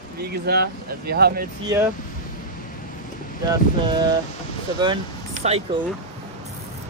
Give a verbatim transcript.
Wie gesagt, also wir haben jetzt hier das äh, Severn Psycho